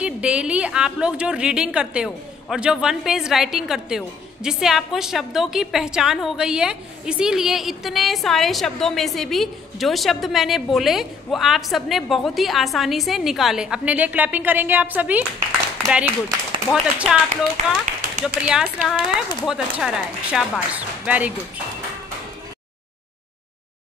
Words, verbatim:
कि डेली आप लोग जो रीडिंग करते हो और जो वन पेज राइटिंग करते हो, जिससे आपको शब्दों की पहचान हो गई है, इसीलिए इतने सारे शब्दों में से भी जो शब्द मैंने बोले वो आप सबने बहुत ही आसानी से निकाले। अपने लिए क्लैपिंग करेंगे आप सभी। वेरी गुड, बहुत अच्छा आप लोगों का जो प्रयास रहा है वो बहुत अच्छा रहा है, शाबाश, वेरी गुड।